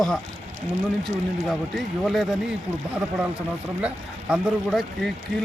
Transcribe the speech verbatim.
ముందు నుంచి ఉన్నింది కాబట్టి ఇవ్వలేదని ఇప్పుడు బాధపడాల్సిన అవసరం లే. అందరూ కూడా కీ